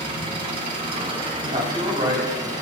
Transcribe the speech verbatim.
Have to the right.